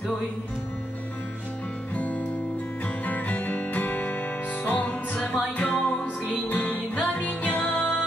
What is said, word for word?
estoy. Солнце мое, взгляни на меня.